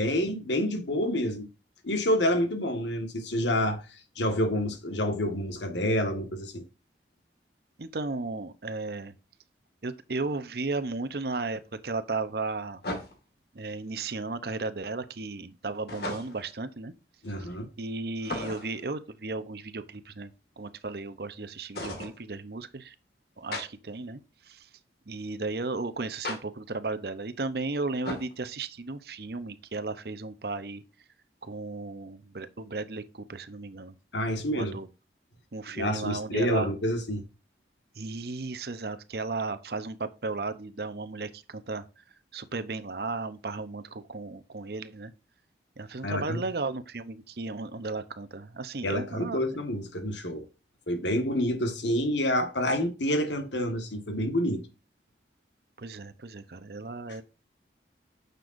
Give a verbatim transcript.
bem, bem de boa mesmo. E o show dela é muito bom, né? Não sei se você já, já, ouviu, alguma, já ouviu alguma música dela, alguma coisa assim. Então, é, eu, eu via muito na época que ela tava é, iniciando a carreira dela, que tava bombando bastante, né? Uhum. E eu vi, eu vi alguns videoclipes, né? Como eu te falei, eu gosto de assistir videoclipes das músicas, acho que tem, né? E daí eu conheço assim um pouco do trabalho dela. E também eu lembro de ter assistido um filme que ela fez um pai com o Bradley Cooper, se não me engano. Ah, isso mesmo. Um filme ah, lá onde ela... uma coisa assim. Isso, exato. Que ela faz um papel lá de dar uma mulher que canta super bem lá, um par romântico com, com ele, né? Ela fez um ela trabalho canta... legal no filme que, onde ela canta. Assim, ela cantou essa música no show. Foi bem bonito, assim, e a praia inteira cantando, assim, foi bem bonito. Pois é, pois é, cara. Ela é